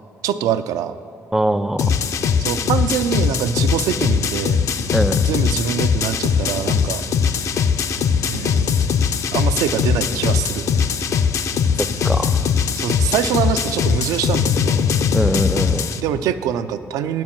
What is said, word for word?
ちょっとあるから、ああ。そう、完全になんか自己責任で、うん。全部自分でってなっちゃったら、なんか、あんま成果出ない気がする。そっか。そう、最初の話とちょっと矛盾したんだけど、うんうんうん。でも結構なんか他人